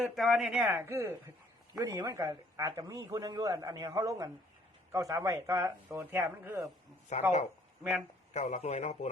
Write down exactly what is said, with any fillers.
แต่ว่าเนี่ยเนี่ยคืออยู่นี่มันก็อาจจะมีคนนึงอยู่อันนี้เขาลงกันเก้าสามไว้ก็ตัวแทนมันคือเก้าแมนเก้าหลักหน่วยเนาะปู